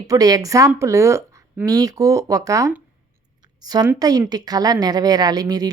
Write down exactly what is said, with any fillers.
ఇప్పుడు ఎగ్జాంపుల్ మీకు ఒక సొంత ఇంటి కళ నెరవేరాలి, మీరు